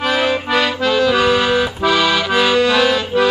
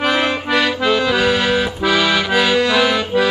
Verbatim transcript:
(no speech)